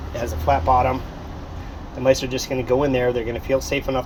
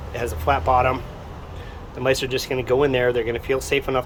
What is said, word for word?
It has a flat bottom. The mice are just going to go in there. They're going to feel safe enough